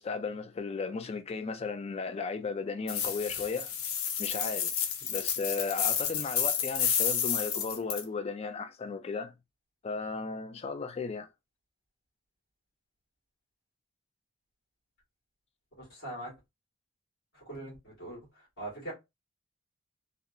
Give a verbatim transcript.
مستقبل في الموسم الجاي مثلا لعيبه بدنيا قويه شويه؟ مش عارف، بس اعتقد مع الوقت يعني الشباب دول هيكبروا وهيبقوا بدنيا احسن وكده، فان شاء الله خير يعني. بص انا معاك في كل اللي انت بتقوله، وعلى فكره